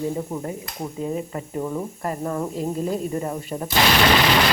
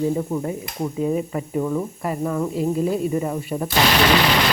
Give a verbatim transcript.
ഇതിൻ്റെ കൂടെ കൂട്ടിയേ പറ്റുള്ളൂ. കാരണം എങ്കിലേ ഇതൊരു ഔഷധ കാർഷികമാണ്.